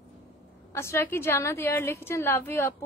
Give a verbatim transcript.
আসরাকি জান্নাত ইয়ার লিখেছেন love you আপু,